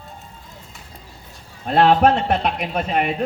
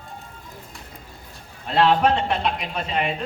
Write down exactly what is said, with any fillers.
Wala pa, nagtatakin pa si Idol.